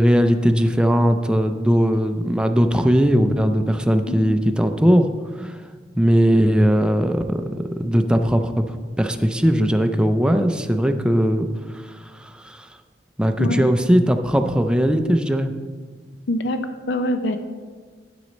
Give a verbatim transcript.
réalités différentes d'au- bah, d'autrui ou bien de personnes qui, qui t'entourent, mais euh, de ta propre perspective, je dirais que ouais, c'est vrai que, bah, que tu as aussi ta propre réalité, je dirais. D'accord, ouais, ouais, ben,